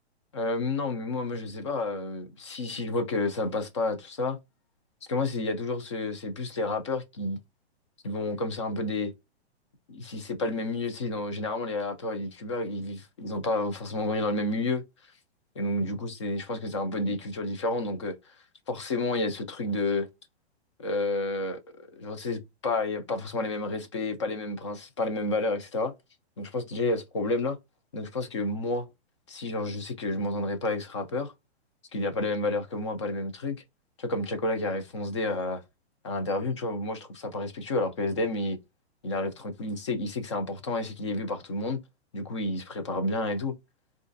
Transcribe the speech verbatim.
Euh, non, mais moi, moi, je sais pas. Euh, si, si je vois que ça passe pas, tout ça. Parce que moi, c'est, il y a toujours ce, c'est plus les rappeurs qui, qui vont, comme c'est un peu des. Si c'est pas le même milieu, tu sais, dans- généralement, les rappeurs et les youtubeurs, ils vivent, ils ont pas forcément grandi dans le même milieu. Et donc, du coup, c'est, je pense que c'est un peu des cultures différentes. Donc, euh, forcément, il y a ce truc de. Euh, genre, c'est pas, il y a pas forcément les mêmes respects, pas les mêmes principes, pas les mêmes valeurs, et cetera. Donc, je pense que déjà, il y a ce problème-là. Donc, je pense que moi, si genre, je sais que je m'entendrai pas avec ce rappeur, parce qu'il a pas les mêmes valeurs que moi, pas les mêmes trucs, tu vois, comme Chacola qui arrive fonce dé à, à l'interview, tu vois, moi, je trouve ça pas respectueux, alors que S D M, il, il arrive tranquille, il sait, il sait que c'est important, il sait qu'il est vu par tout le monde. Du coup, il se prépare bien et tout.